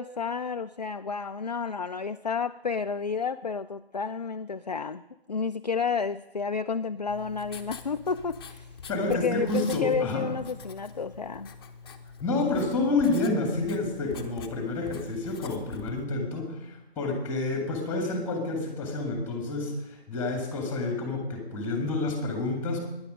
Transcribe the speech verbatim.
pasar, o sea, wow, no, no, no, ya estaba perdida, pero totalmente, o sea, ni siquiera este, había contemplado a nadie más. Pero porque es que yo pensé justo, que había sido ajá. un asesinato, o sea. No, pero estuvo muy bien, así que este, como primer ejercicio, como primer intento, porque pues puede ser cualquier situación, entonces ya es cosa de ir como que puliendo las preguntas